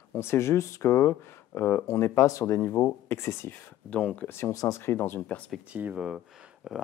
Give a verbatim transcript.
On sait juste qu'on euh, n'est pas sur des niveaux excessifs. Donc, si on s'inscrit dans une perspective euh,